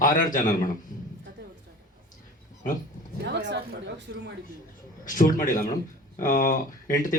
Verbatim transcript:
R ಜನ madam shoot ಮಾಡಿಲ್ಲ madam. ಎಂಟು